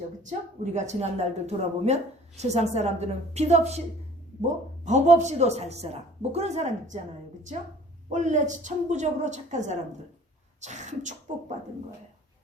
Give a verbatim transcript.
그렇죠? 우리가 지난 날들 돌아보면 세상 사람들은 빚 없이 뭐 법 없이도 살 사람 뭐 그런 사람 있잖아요. 그렇죠? 원래 천부적으로 착한 사람들 참 축복받은 거예요.